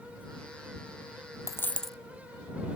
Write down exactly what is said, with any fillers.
(no speech)